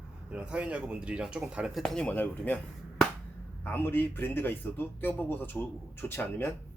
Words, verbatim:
이런 사회인 야구분들이랑 조금 다른 패턴이 뭐냐고 그러면 아무리 브랜드가 있어도 껴보고서 조, 좋지 않으면